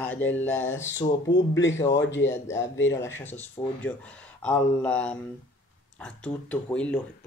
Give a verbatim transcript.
del suo pubblico oggi è davvero lasciato sfoggio al, a tutto quello che